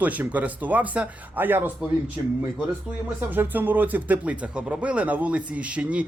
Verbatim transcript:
хто чим користувався, а я розповім, чим ми користуємося вже в цьому році. В теплицях обробили, на вулиці ще ні.